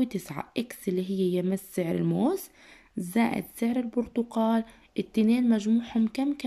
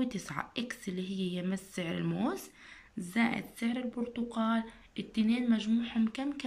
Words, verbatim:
وتسعة إكس اللي هي يمس سعر الموز زائد سعر البرتقال، التنين مجموعهم كم؟